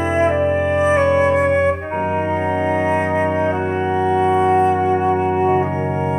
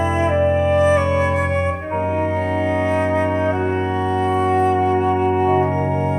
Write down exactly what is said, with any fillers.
(no speech)